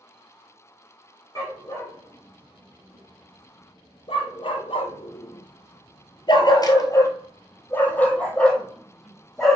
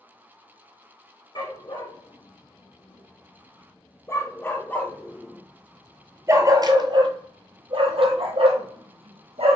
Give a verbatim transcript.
(no speech)